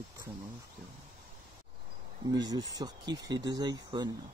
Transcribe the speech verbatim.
C'est très moche quoi. Mais je surkiffe les deux iPhones.